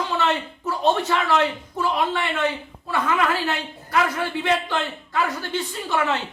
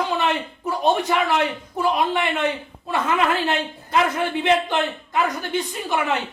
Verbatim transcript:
নয়, কোনো অবিচার নয়, কোনো অন্যায় নয়, কোনো হানাহানি নাই, কারোর সাথে বিভেদ নয়, কারোর সাথে বিশৃঙ্খলা নয়।